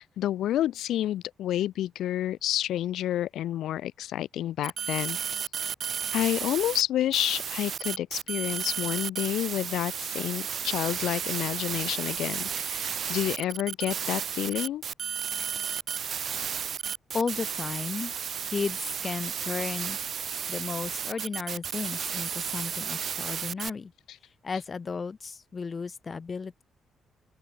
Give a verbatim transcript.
The world seemed way bigger, stranger, and more exciting back then. I almost wish I could experience one day with that same childlike imagination again. Do you ever get that feeling? All the time, kids can turn the most ordinary things into something extraordinary. As adults, we lose the ability